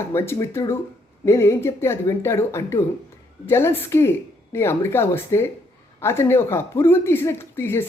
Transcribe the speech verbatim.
మంచి మిత్రుడు, నేను ఏం చెప్తే అది వింటాడు అంటూ జెలెన్స్కీ నీ అమెరికా వస్తే అతన్ని ఒక పురుగు తీసినట్టు తీసేసి